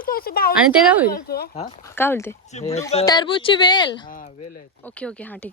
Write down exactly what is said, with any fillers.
आणि ते काय होईल? काय बोलते? टरबूजची वेल. ओके ओके हा ठीक